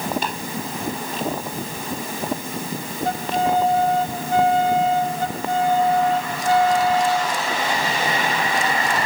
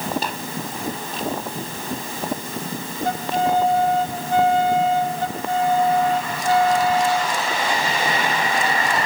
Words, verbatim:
(no speech)